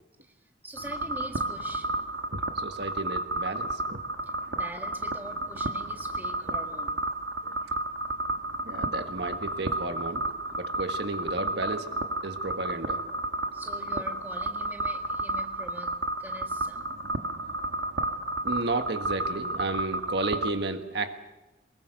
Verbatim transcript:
Society needs push. Society need balance. Balance without cushioning is fake hormone. Yeah, that might be fake hormone, but questioning without balance is propaganda. So you are calling him a, him a protagonist. Not exactly. I'm calling him an